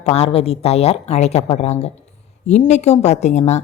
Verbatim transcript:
பார்வதி தாயார் அழைக்கப்படுறாங்க. இன்றைக்கும் பார்த்திங்கன்னா